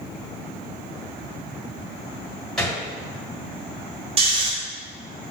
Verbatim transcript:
(no speech)